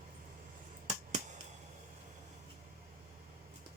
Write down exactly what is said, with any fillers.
(no speech)